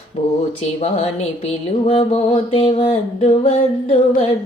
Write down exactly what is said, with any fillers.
బూచివాని పిలువబోతే వద్దు వద్దు వద్దు